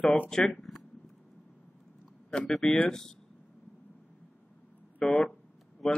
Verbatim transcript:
stock check M B B S dot one